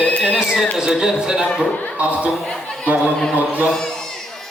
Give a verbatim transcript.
Enes gelmese gelse bu aklım doğumunu da